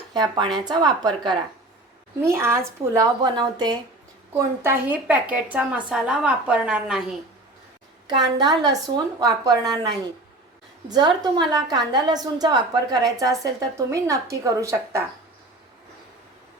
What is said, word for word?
ह्या पाण्याचा वापर करा। मी आज पुलाव बनवते, कोणताही पॅकेटचा मसाला वापरणार नाही, कांदा लसूण वापरणार नाही। जर तुम्हाला कांदा लसूणचा वापर करायचा असेल तर तुम्ही नक्की करू शकता।